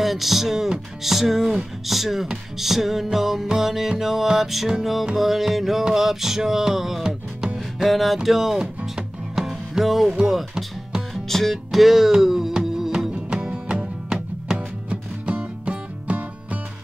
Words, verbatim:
And soon, soon, soon, soon, no money, no option, no money, no option. And I don't know what to do.